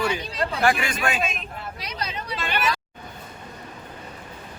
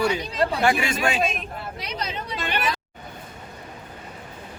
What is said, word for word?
ક્રિશભાઈ